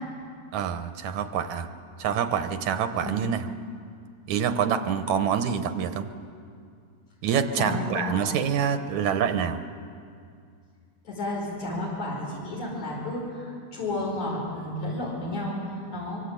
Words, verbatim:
Ờ, cháo hoa quả à? Cháo hoa quả thì cháo hoa quả như nào? Ý là có đặc có món gì đặc biệt không? Ý là cháo hoa quả nó sẽ là loại nào? Thật ra cháo hoa quả thì chị nghĩ rằng là cứ chua ngọt lẫn lộn với nhau, nó